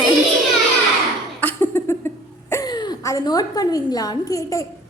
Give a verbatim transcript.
அதை நோட் பண்ணுவீங்களான்னு கேட்டேன்.